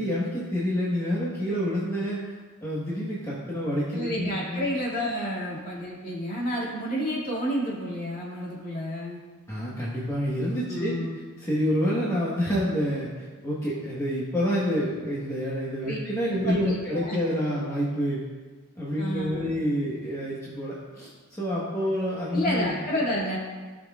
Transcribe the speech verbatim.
எனக்கே தெரியல, நீ வேற கீழே விழுந்த திருப்பி கத்துன வரைக்கும் நீங்க அக்கறையில தான் பண்ணிருப்பீங்க. ஆனா அதுக்கு முன்னாடியே தோணி இருந்திருக்கும் இல்லையா மனதுக்குள்ள? ஆஹ் கண்டிப்பா இருந்துச்சு. சரி ஒருவேளை நான் வந்து அந்த ஓகே இது இப்பதான் இது இந்த இது வெட்டினா இனிமேல் கிடைக்காதுடா வாய்ப்பு அப்படின்ற மாதிரி ஆயிடுச்சு போல. ஸோ அப்போ அந்த இல்ல அது அக்கறை தானே.